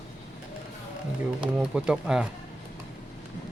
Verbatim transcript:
Medyo pumuputok ah.